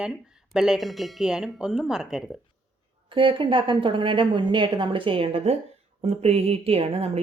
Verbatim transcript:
ചെയ്യാനും bell icon click ചെയ്യാനും ഒന്നും മറക്കരുത്. കേക്ക് ഉണ്ടാക്കാൻ തുടങ്ങുന്നതിൻ്റെ മുന്നേ ആയിട്ട് നമ്മൾ ചെയ്യേണ്ടത് ഒന്ന് പ്രീ ഹീറ്റ് ചെയ്യാണ്. നമ്മൾ